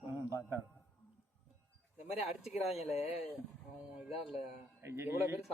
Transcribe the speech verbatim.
இந்த மாதிரி அடிச்சுக்கிறாங்களே இதான் இல்லை எவ்வளோ பேர்